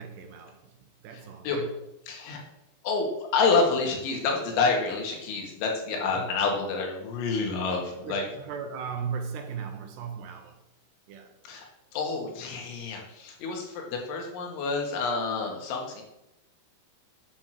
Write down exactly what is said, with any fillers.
that came out. That song. Yep. Oh, I love Alicia Keys. That was the Diary of Alicia Keys. That's the uh, an album that I really love. Like Her her, um, her second album, her sophomore album. Yeah. Oh yeah, yeah, yeah. It was fir- the first one was uh Something.